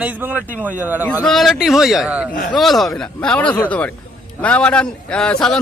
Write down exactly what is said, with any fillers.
east বেঙ্গলের team হয়ে যাবে, ইস্ট বেঙ্গলের টিম হয়ে যায়, ইস্ট বেঙ্গল হবে না, মেহমানা ধরতে পারে, মেহমানা সাধারণ